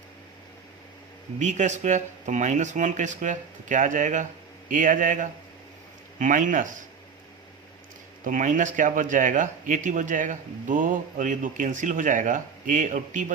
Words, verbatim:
B का square तो minus one का स्क्वायर तो क्या आ जाएगा, ए आ जाएगा, माइनस तो माइनस क्या बच जाएगा, ए टी बच जाएगा, दो और ये दो कैंसिल हो जाएगा, ए और टी